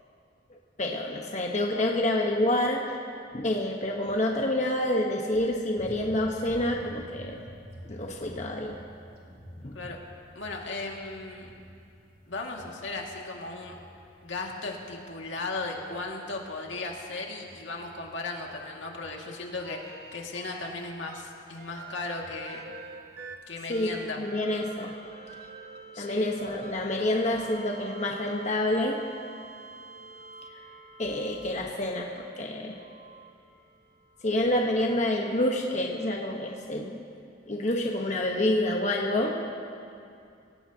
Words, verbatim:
pero no sé, tengo, tengo que ir a averiguar, eh, pero como no terminaba de decidir si merienda o cena, como que no fui todavía. Claro, bueno, eh, vamos a hacer así como un gasto estipulado de cuánto podría ser y, y vamos comparando también, ¿no? Porque yo siento que, que cena también es más, es más caro que, que merienda. Sí, también eso. También eso, la merienda siento que es más rentable eh, que la cena, porque si bien la merienda incluye, o sea, como que se incluye como una bebida o algo,